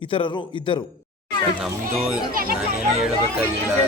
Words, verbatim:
ಇತರರು ಇದ್ದರು. ನಮ್ಮದು ನಾನೇನು ಹೇಳಬೇಕಾಗಿಲ್ಲ,